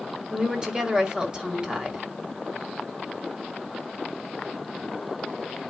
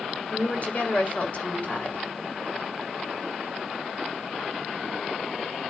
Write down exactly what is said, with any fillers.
When we were together, I felt tongue-tied.